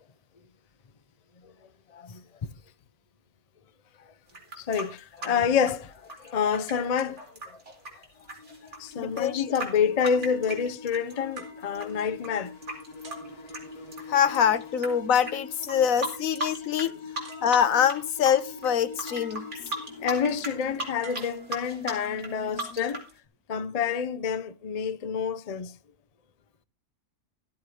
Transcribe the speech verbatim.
Sorry. Uh, yes. Uh, Sarmaj Samaj Depression. the beta is a very student and uh, nightmare. Haha, true, but it's uh, seriously uh, on self extremes. Every student has a different and uh, strength. Comparing them make no sense.